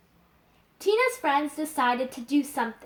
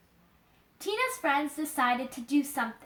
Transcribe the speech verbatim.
Tina's friends decided to do something.